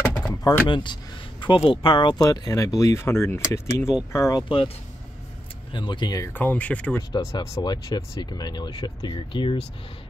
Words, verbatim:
compartment, twelve volt power outlet, and I believe one hundred fifteen volt power outlet. And looking at your column shifter, which does have select shift, so you can manually shift through your gears.